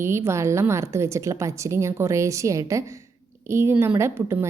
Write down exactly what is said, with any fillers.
ഈ വെള്ളം വറുത്ത് വെച്ചിട്ടുള്ള പച്ചരി ഞാൻ കുറേശ്ശെയായിട്ട് ഈ നമ്മുടെ പുട്ടും